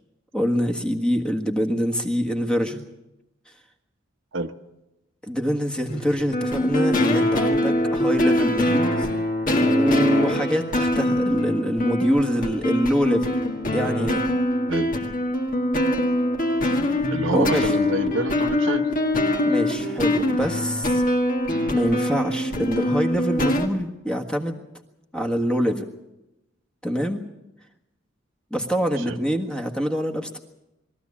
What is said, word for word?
قلنا يا سيدي الديبندنسي انفرجن. حلو. الديبندنسي انفرجن اتفقنا ان انت عندك هاي ليفل موديولز وحاجات تحتها الموديولز اللو ليفل. يعني اللي هو مثلا زي الفيرتوال تشايلد. ماشي حلو، بس ما ينفعش ان الهاي ليفل موديول يعتمد على اللو ليفل. تمام، بس طبعا الاثنين هيعتمدوا على الابستراكت.